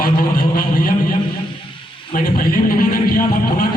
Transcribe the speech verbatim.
मैंने पहले भी निवेदन किया था, पुनः